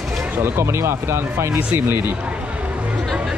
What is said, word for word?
So, let's go to the market and find the same lady.